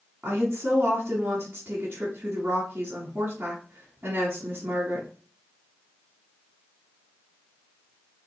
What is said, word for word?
"I had so often wanted to take a trip through the Rockies on horseback," announced Miss Margaret.